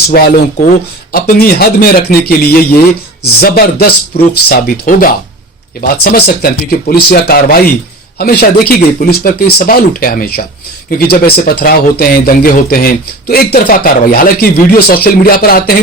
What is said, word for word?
Police वालों को अपनी हद में रखने के लिए ये जबरदस्त प्रूफ साबित होगा। ये बात समझ सकते हैं, क्योंकि पुलिस या कार्रवाई हमेशा देखी गई, पुलिस पर कई सवाल उठे हमेशा, क्योंकि जब ऐसे पथराव होते हैं, दंगे होते हैं, तो एक तरफा कार्रवाई, हालांकि वीडियो सोशल मीडिया पर आते हैं